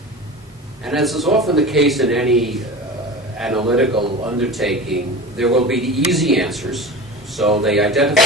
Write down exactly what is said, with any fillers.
And as is often the case in any uh, analytical undertaking, there will be the easy answers. So they identify